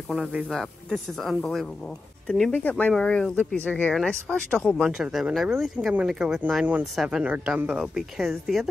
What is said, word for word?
one of these up. This is unbelievable. The new Make Up My Mario lippies are here, and I swatched a whole bunch of them, and I really think I'm going to go with nine one seven or Dumbo because the other